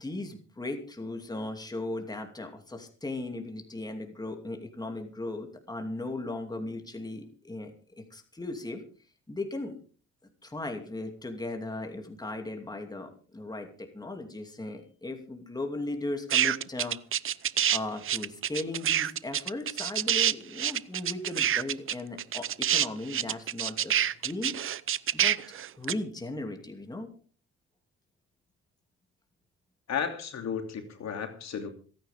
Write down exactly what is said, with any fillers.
These breakthroughs uh, show that uh, sustainability and grow- economic growth are no longer mutually uh, exclusive. They can thrive uh, together if guided by the right technologies. Uh, If global leaders commit uh, uh, to scaling these efforts, I believe you know, we could build an uh, economy that's not just green but regenerative. You know. Absolutely, bro. Absolutely.